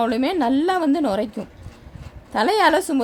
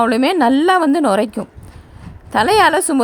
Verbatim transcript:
அவ்வளோமே நல்லா வந்து நுரைக்கும். தலையை அலசும்